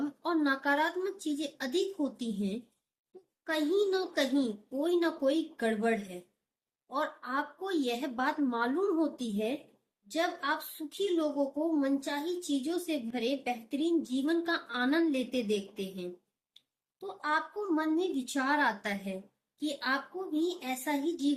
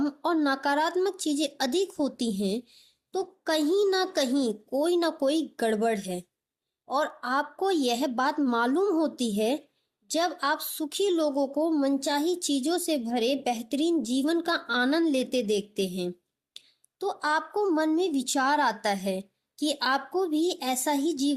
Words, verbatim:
और नकारात्मक चीजें अधिक होती हैं तो कहीं ना कहीं कोई ना कोई गड़बड़ है। और आपको यह बात मालूम होती है जब आप सुखी लोगों को मनचाही चीजों से भरे बेहतरीन जीवन का आनंद लेते देखते हैं तो आपको मन में विचार आता है कि आपको भी ऐसा ही जीवन